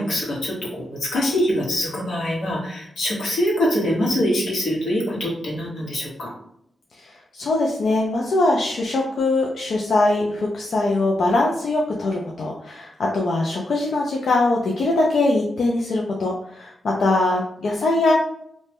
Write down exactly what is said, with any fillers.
ックスがちょっとこう難しい日が続く場合は、食生活でまず意識するといいことって何なんでしょうか？そうですね。まずは主食、主菜、副菜をバランスよく取ること。あとは食事の時間をできるだけ一定にすること。また、野菜や